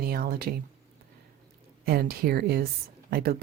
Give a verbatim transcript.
genealogy. And here is my